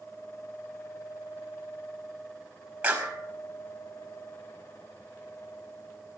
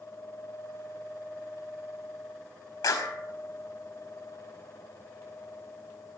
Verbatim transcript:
(no speech)